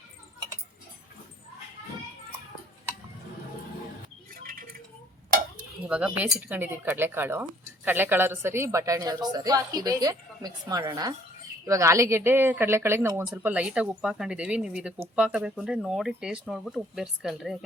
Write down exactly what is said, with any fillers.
ಇವಾಗ ಬೇಯಿಸಿಟ್ಕೊಂಡಿದ್ದೀವಿ ಕಡಲೆಕಾಳು. ಕಡಲೆಕಾಳು ಸರಿ ಬಟಾಣಿ ಆದ್ರೂ ಸರಿ ಇದಕ್ಕೆ ಮಿಕ್ಸ್ ಮಾಡೋಣ. ಇವಾಗ ಆಲೂಗೆಡ್ಡೆ ಕಡಲೆಕಾಳಿಗೆ ನಾವು ಒಂದು ಸ್ವಲ್ಪ ಲೈಟಾಗಿ ಉಪ್ಪು ಹಾಕೊಂಡಿದ್ದೀವಿ. ನೀವು ಇದಕ್ಕೆ ಉಪ್ಪು ಹಾಕಬೇಕು ಅಂದರೆ ನೋಡಿ ಟೇಸ್ಟ್ ನೋಡ್ಬಿಟ್ಟು ಉಪ್ಪು ಬೆರೆಸ್ಕೊಳ್ರಿ.